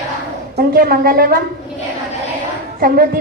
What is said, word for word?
उनके मंगल एवं समृद्धि